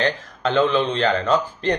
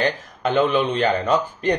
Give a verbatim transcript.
အလုပ်လုပ်လို့ရတယ်နော်ပြီးရင်